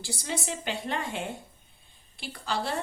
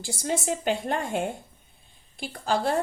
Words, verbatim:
जिसमें से पहला है कि अगर